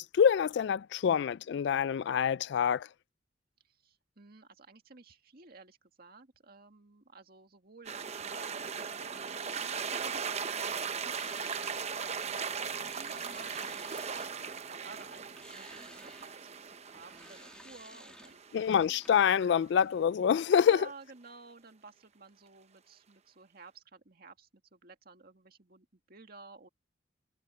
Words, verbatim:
Du denn aus der Natur mit in deinem Alltag? Hm, also eigentlich ziemlich viel, ehrlich gesagt. Ähm, also sowohl grade eigentlich in so in so so so Phasen der Natur und dann Immer 'n Stein oder 'n Blatt oder so was. Ja, genau, dann bastelt man so mit mit so Herbst grad im Herbst mit so Blättern irgendwelche bunten Bilder o